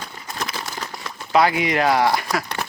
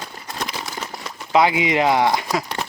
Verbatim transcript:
পাখিরা